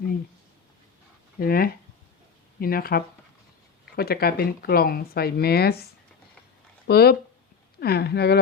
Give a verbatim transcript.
นี่เห็นไหมนี่นะครับก็จะกลายเป็นกล่องใส่แมสปุ๊บอ่าแล้วก็